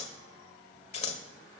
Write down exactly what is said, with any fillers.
(no speech)